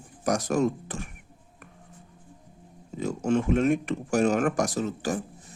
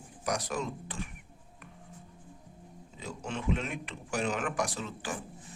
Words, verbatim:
পাঁচৰ উত্তৰ অনুশীলনী টু পইণ্ট ওৱানৰ পাঁচৰ উত্তৰ